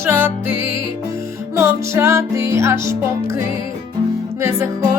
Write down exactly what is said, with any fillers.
Мовчати, мовчати, аж поки не захочеш.